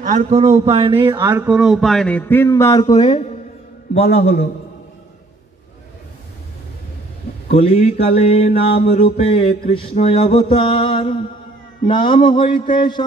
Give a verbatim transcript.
আর কোনো উপায় নেই, আর কোনো উপায় নেই, তিনবার করে বলা হলো। কলিকালে নাম রূপে কৃষ্ণ অবতার, নাম হইতে